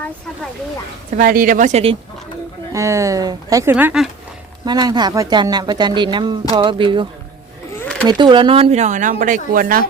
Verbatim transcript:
สบายดีล่ะสบายดีเด้อบ่เชดินเออไปขึ้นมาอ่ะมานั่งถามพ่อจันน่ะพ่อจันดินน้ำพ่อบิวอยู่ในตู้แล้วนอนพี่น้องเนาะบ่ได้กวนแล้ว